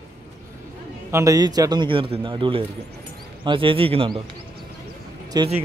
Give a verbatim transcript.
ആണ്ട ഈ ചേട്ടൻ നിൽക്കുന്നിടത്ത് നിന്ന് അടിപൊളിയായിരിക്കും. ആ ചേച്ചി നിൽക്കുന്നുണ്ടോ? ചേച്ചി